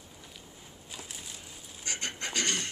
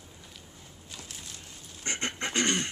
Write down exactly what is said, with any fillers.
(no speech)